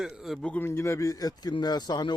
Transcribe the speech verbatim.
Bugün yine bir etkinliğe sahne